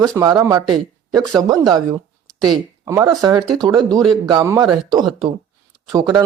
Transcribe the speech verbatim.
બસ મારા માટે એક સંબંધ આવ્યો. તે અમારા શહેરથી થોડે દૂર એક ગામમાં રહેતો હતો. છોકરાનું